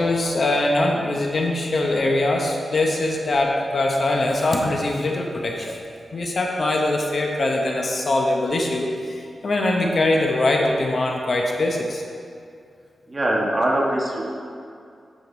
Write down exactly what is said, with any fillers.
Those uh, non-residential areas, places that require silence, often receive little protection. We accept noise as a fact rather than a solvable issue, even when we carry the right to demand quiet spaces. Yeah, and all of this